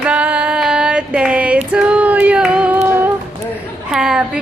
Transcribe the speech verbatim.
birthday to you. Happy